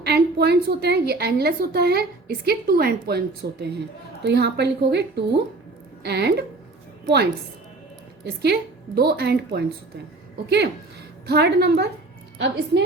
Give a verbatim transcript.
And points होते हैं, ये एंडलेस होता है, इसके टू एंड पॉइंट्स होते हैं। तो यहाँ पर लिखोगे टू एंड पॉइंट्स, इसके दो एंड पॉइंट्स होते हैं। ओके, थर्ड नंबर, अब इसमें